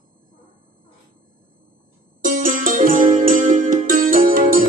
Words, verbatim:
(no speech)